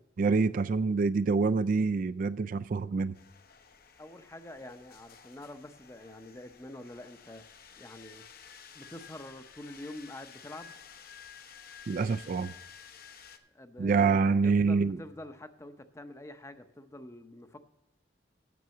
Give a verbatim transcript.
يا ريت، عشان دي, دي دوامة دي بجد مش عارف اخرج منها. اول حاجه يعني علشان نعرف بس ده يعني ده ادمان ولا لا، انت يعني بتسهر طول اليوم قاعد بتلعب؟ للأسف اه. ب- يعني بتفضل بتفضل حتى وانت بتعمل اي حاجه بتفضل مفكر